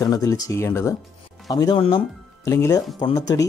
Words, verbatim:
ചിത്രണത്തിൽ ചെയ്യേണ്ടത്. അമിതവണ്ണം അല്ലെങ്കിൽ പൊണ്ണത്തടി